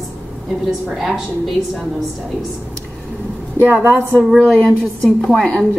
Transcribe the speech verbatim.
impetus for action based on those studies. Yeah, that's a really interesting point. And